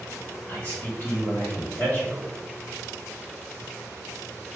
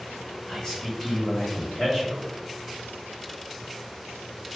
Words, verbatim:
I speak to you when I can catch you.